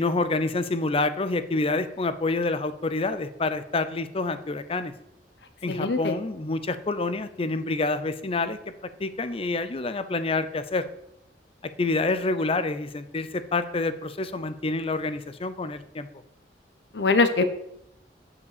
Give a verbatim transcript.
Nos organizan simulacros y actividades con apoyo de las autoridades para estar listos ante huracanes. En Excelente. Japón, muchas colonias tienen brigadas vecinales que practican y ayudan a planear qué hacer. Actividades regulares y sentirse parte del proceso mantienen la organización con el tiempo. Bueno, es que